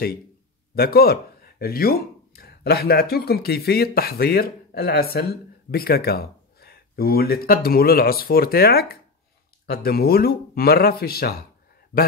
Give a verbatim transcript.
تي. داكور. اليوم راح نعطيكم كيفية تحضير العسل بالكاكاو، واللي تقدموا له العصفور تاعك قدمه له مرة في الشهر.